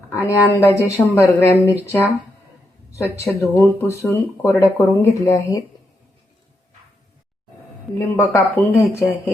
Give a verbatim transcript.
आणि अंदाजे शंभर ग्रॅम मिरच्या स्वच्छ धुवून पुसून कोरड्या करून घेतल्या आहेत. लिंब कापून घ्यायचे आहे.